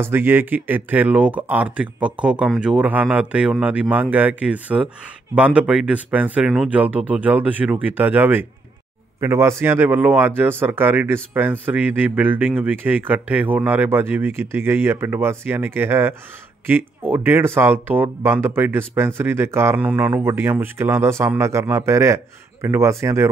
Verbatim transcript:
ਦੱਸ ਦਈਏ ਕਿ ਇੱਥੇ ਲੋਕ ਆਰਥਿਕ ਪੱਖੋਂ ਕਮਜ਼ੋਰ ਹਨ ਅਤੇ ਉਹਨਾਂ ਦੀ ਮੰਗ ਹੈ ਕਿ ਇਸ ਬੰਦ ਪਈ ਡਿਸਪੈਂਸਰੀ ਨੂੰ ਜਲਦ ਤੋਂ ਜਲਦ ਸ਼ੁਰੂ ਕੀਤਾ ਜਾਵੇ। ਪਿੰਡ ਵਾਸੀਆਂ ਦੇ ਵੱਲੋਂ ਅੱਜ ਸਰਕਾਰੀ ਡਿਸਪੈਂਸਰੀ ਦੀ ਬਿਲਡਿੰਗ ਵਿਖੇ ਇਕੱਠੇ ਹੋ ਨਾਅਰੇਬਾਜ਼ੀ ਵੀ ਕੀਤੀ ਗਈ ਹੈ। ਪਿੰਡ ਵਾਸੀਆਂ ਨੇ ਕਿਹਾ ਕਿ ਉਹ ਡੇਢ ਸਾਲ ਤੋਂ ਬੰਦ ਪਈ ਡਿਸਪੈਂਸਰੀ ਦੇ ਕਾਰਨ ਉਹਨਾਂ ਨੂੰ ਵੱਡੀਆਂ ਮੁਸ਼ਕਿਲਾਂ ਦਾ ਸਾਹਮਣਾ ਕਰਨਾ ਪੈ ਰਿਹਾ ਹੈ। ਪਿੰਡ ਵਾਸੀਆਂ ਦੇ